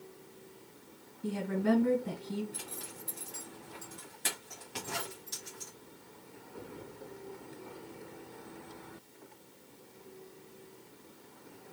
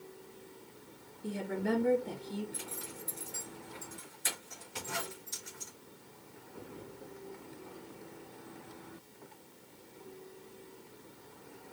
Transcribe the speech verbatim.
He had remembered that he...